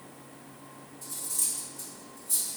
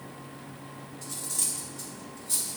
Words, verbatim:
(no speech)